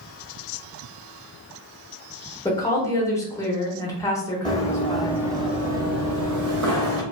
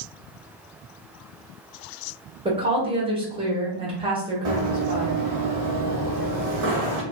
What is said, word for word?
but called the others clear and passed their curtains by.